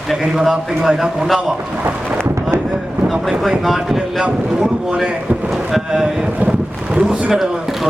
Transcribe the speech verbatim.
ലഹരി പദാർത്ഥങ്ങൾ അതിനകത്ത് ഉണ്ടാവാം. അതായത് നമ്മളിപ്പോൾ ഈ നാട്ടിലെല്ലാം ഊണ് പോലെ ജ്യൂസ് കടകൾ